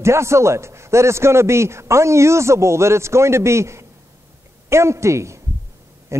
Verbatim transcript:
desolate, that it's going to be unusable, that it's going to be empty.